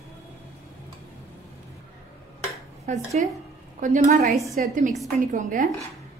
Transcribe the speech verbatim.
First கொஞ்சமா rice சேர்த்து mix பண்ணிக்கோங்க.